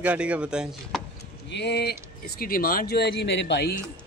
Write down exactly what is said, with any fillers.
गाड़ी का बताएं जी। ये इसकी डिमांड जो है जी मेरे भाई